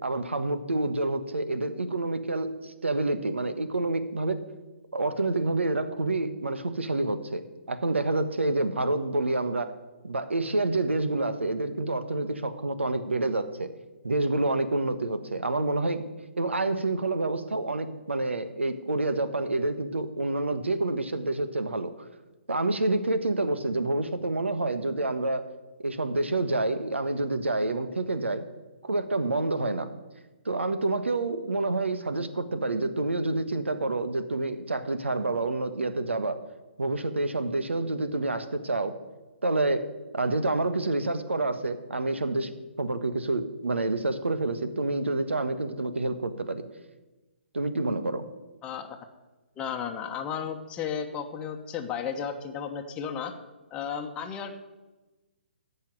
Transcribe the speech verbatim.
আবার ভাবমূর্তি উজ্জ্বল হচ্ছে, এদের ইকোনমিক্যাল স্ট্যাবিলিটি মানে ইকোনমিক ভাবে, অর্থনৈতিক ভাবে এরা খুবই মানে শক্তিশালী হচ্ছে। এখন দেখা যাচ্ছে এই যে ভারত বলি আমরা, বা এশিয়ার যে দেশগুলো আছে, এদের কিন্তু অর্থনৈতিক সক্ষমতা অনেক বেড়ে যাচ্ছে, দেশগুলো অনেক উন্নতি হচ্ছে আমার মনে হয়। এবং আইন শৃঙ্খলা ব্যবস্থাও অনেক মানে এই কোরিয়া জাপান এদের কিন্তু অন্যান্য যে কোনো বিশ্বের দেশের চেয়ে ভালো। তো আমি সেই দিক থেকে চিন্তা করছি যে ভবিষ্যতে মনে হয় যদি আমরা এসব দেশেও যাই, আমি যদি যাই এবং থেকে যাই, খুব একটা বন্ধ হয় না। তো আমি তোমাকেও মনে হয় সাজেস্ট করতে পারি যে তুমিও যদি চিন্তা করো যে তুমি চাকরি ছাড়বা বা অন্য ইয়াতে যাবা, ভবিষ্যতে এইসব দেশেও যদি তুমি আসতে চাও, তাহলে আহ, যেহেতু আমারও কিছু রিসার্চ করা আছে, আমি এইসব দেশ সম্পর্কে কিছু মানে রিসার্চ করে ফেলেছি, তুমি যদি চাও আমি কিন্তু তোমাকে হেল্প করতে পারি। তুমি কি মনে করো? আহ না না না, আমার হচ্ছে কখনই হচ্ছে বাইরে যাওয়ার চিন্তা ভাবনা ছিল না। আম, আমি আর